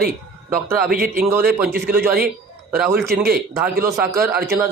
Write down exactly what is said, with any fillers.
doctor Abhijit Ingawale पंचवीस kilo ज्वारी, राहुल चिनगे दहा किलो साखर, अर्चना